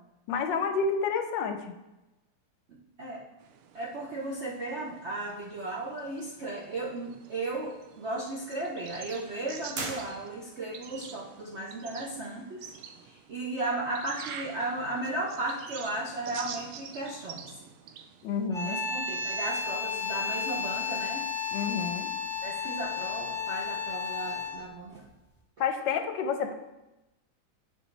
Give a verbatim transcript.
Mas é uma dica interessante. É, é porque você vê a, a videoaula e escreve. Eu, eu gosto de escrever, aí eu vejo a videoaula e escrevo os tópicos mais interessantes. E a, a, parte, a, a melhor parte que eu acho é realmente questões. Uhum. Responder, pegar as provas da mesma banca, né? Uhum. Pesquisa a prova, faz a prova na, na banca. Faz tempo que você